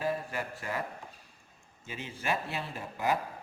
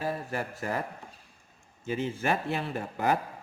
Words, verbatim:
zat-zat. Jadi zat yang dapat